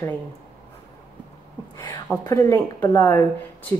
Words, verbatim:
I'll put a link below to